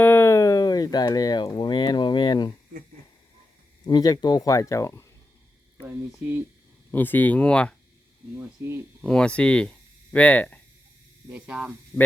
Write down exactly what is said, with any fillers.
เอ้ยตายแล้วโมเมนโมเมนมีจักตัวควายเจ้ามีชีมีสี่งัวงัวชีงัวชีแว่แว่ชาม